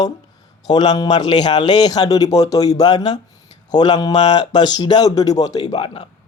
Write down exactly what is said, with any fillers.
holang marleha-leha do dipoto ibana, holang ma basudaw do dipoto ibana.